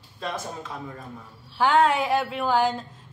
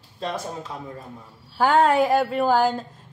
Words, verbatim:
Tayo sa mong camera, ma'am. Hi, everyone!